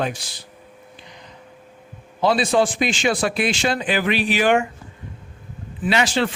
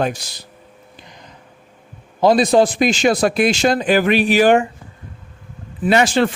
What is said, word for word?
lives. On this auspicious occasion, every year, National